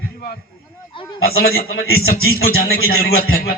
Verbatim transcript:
समझिए, इस सब चीज को जानने की जरूरत है।